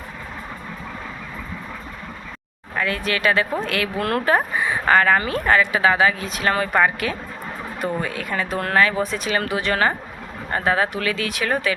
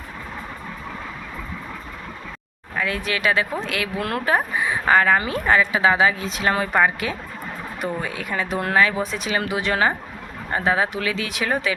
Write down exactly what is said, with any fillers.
আর এই যে এটা দেখো, এই বুনুটা আর আমি আর একটা দাদা গিয়েছিলাম ওই পার্কে। তো এখানে দোলনায় বসেছিলাম দুজনা, আর দাদা তুলে দিয়েছিল। তো